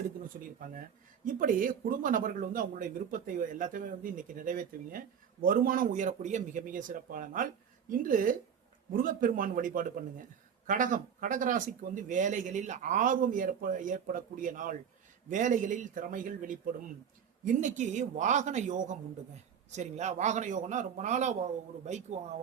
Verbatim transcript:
இருக்குன்னு சொல்லியிருப்பாங்க. இப்படி குடும்ப நபர்கள் வந்து அவங்களுடைய விருப்பத்தை எல்லாத்தையுமே வந்து இன்னைக்கு நிறைவேற்றுவீங்க. வருமானம் உயரக்கூடிய மிக மிக சிறப்பான நாள். இன்று முருகப்பெருமான் வழிபாடு பண்ணுங்க. கடகம் கடகராசிக்கு வந்து வேலைகளில் ஆர்வம் ஏற்ப ஏற்படக்கூடிய நாள். வேலைகளில் திறமைகள் வெளிப்படும். இன்னைக்கு வாகன யோகம் உண்டுங்க. சரிங்களா? வாகன யோகம்னா ரொம்ப நாளா ஒரு பைக்